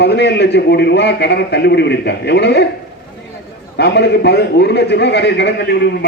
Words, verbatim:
பதினேழு லட்சம் கோடி ரூபாய் கடனை தள்ளுபடி பண்ணிருக்காங்க. எவ்வளவு? நம்மளுக்கு ஒரு லட்சம் ரூபாய் கடன் தள்ளுபடி